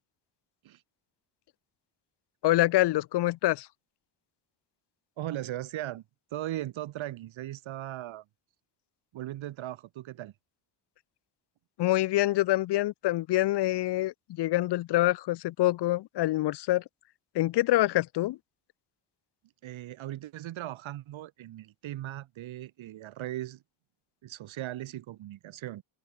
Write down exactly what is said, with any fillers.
Hola Carlos, ¿cómo estás? Hola Sebastián, todo bien, todo tranqui. Ahí estaba volviendo de trabajo. ¿Tú qué tal? Muy bien, yo también, también eh, llegando al trabajo hace poco a almorzar. ¿En qué trabajas tú? Eh, ahorita estoy trabajando en el tema de eh, redes sociales y comunicación.